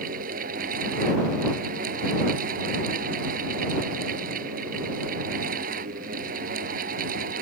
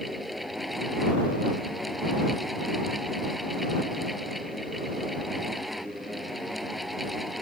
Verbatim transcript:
(no speech)